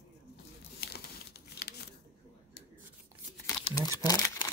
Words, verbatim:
Next pack.